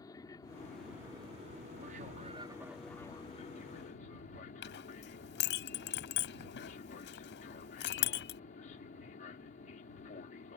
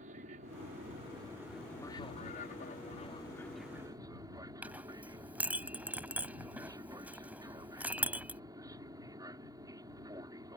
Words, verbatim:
(no speech)